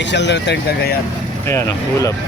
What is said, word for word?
Special return Cagayan. Ayan o, ulap.